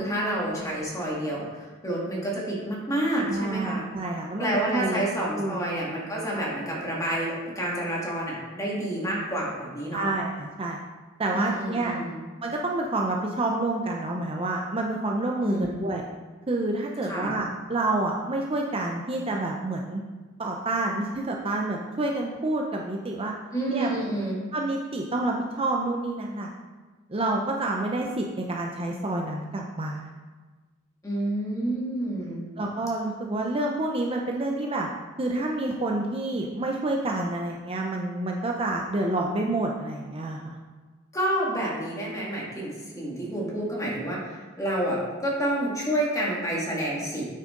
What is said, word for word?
ถ้าเราใช้ซอยเดียวรถมันก็จะติดมาก ๆ ใช่ไหมคะ ใช่ค่ะ ก็ไแมป่ลว่าถ้าใช้ สอง ซอยเนี่ยมันก็จะแบบเหมือนกับระบายการจราจรอะได้ดีมากกว่าแบบนี้ใชเนาะ ่ค่ะ ใช่ แต่อืว่าทีเนี้ยม ๆ ๆ มันก็ต้องเป็นความรับผิดชอบร่วมกันเนาะ หมายความว่ามันเป็นความร่วมมือกันอืม ด้วย คือถ้าเกิดค่ว่าะ เราอะไม่ช่วยกันที่จะแบบเหมือนต่อต้าน ไม่ใช่ต่อต้านแบบช่วยกันพูดกับนิติว่า อืเนี่ยม ๆ ๆ ถ้านิติต้องรับผิดชอบนู่นนี่นั่นน่ะ เราก็จะไม่ได้สิทธิ์ในการใช้ซอยนั้นกลับมา อืม เราก็รู้สึกว่าเรื่องพวกนี้มันเป็นเรื่องที่แบบ คือถ้ามีคนที่ไม่ช่วยกัน อะไรอย่างเงี้ย มัน มันก็จะเดือดร้อนไปหมด อะไรอย่างเงี้ยอะค่ะ ก็แบบนี้ได้ไหม หมายถึงสิ่งที่คุณพูดก็หมายถึงว่า เราอะก็ต้องช่วยกันไปแสดงสิทธิ์